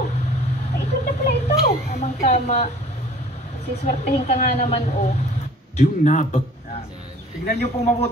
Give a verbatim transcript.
Ay, ito na pala ito. Amang tama. Kasi swertehin ka nga naman, oh. Do not... Tignan niyo po mabuti.